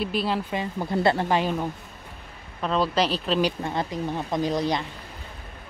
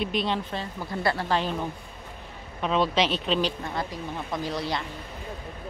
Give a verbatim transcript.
Libingan friends, maghanda na tayo no para wag tayong i-cremate ng ating mga pamilya.